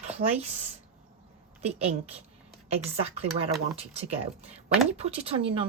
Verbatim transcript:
place the ink exactly where I want it to go. When you put it on your non